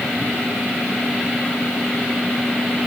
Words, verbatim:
(no speech)